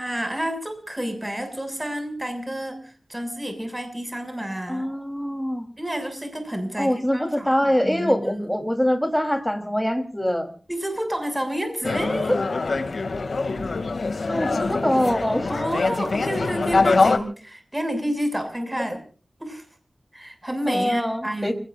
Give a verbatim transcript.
啊，它就可以把它做上单个装饰，也可以放在地上的嘛。哦应该就是一个盆栽，哦，可以我真的不知放草道诶，因为我我我我真的不知道它长什么样子，你真不懂它长什么样子咩？Uh, thank you. 我真不懂。OK OK OK，不要紧，等下你可以去找看看，很美啊。嗯，哎呦。等